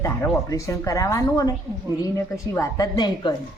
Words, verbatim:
તારો ઓપરેશન કરાવવાનું ને રીને કશી વાત જ નહીં કરી.